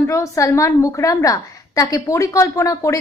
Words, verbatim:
সলমান মুখরামরা তাকে পরিকল্পনা করে